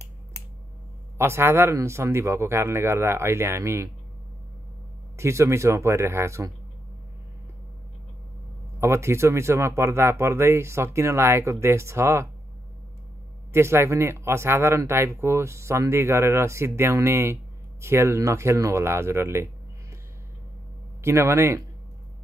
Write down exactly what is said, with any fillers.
असाधारण सन्धि भएको कारणले गर्दा अहिले हामी थिचोमिचोमा परिरहेका छौँ। अब थिचोमिचोमा पर्दा पर्दै सकिन लागेको देश छ, त्यसलाई पनि असाधारण टाइपको सन्धि गरेर सिद्ध्याउने खेल नखेल्नु होला हजुरहरूले। किनभने